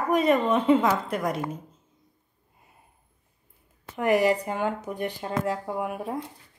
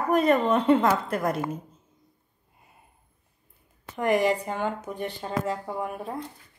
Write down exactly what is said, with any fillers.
হয়ে যাব আমি ভাবতে পারিনি। হয়ে গেছে আমার পুজোর সারা। দেখো বন্ধুরা